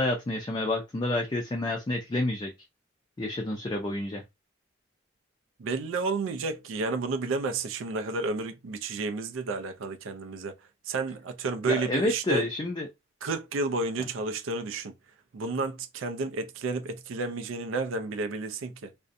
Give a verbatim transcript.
hayatını yaşamaya baktığında belki de senin hayatını etkilemeyecek yaşadığın süre boyunca. Belli olmayacak ki, yani bunu bilemezsin şimdi ne kadar ömür biçeceğimizle de alakalı kendimize. Sen atıyorum Ya böyle bir evet de işte şimdi kırk yıl boyunca çalıştığını düşün. Bundan kendin etkilenip etkilenmeyeceğini nereden bilebilirsin ki?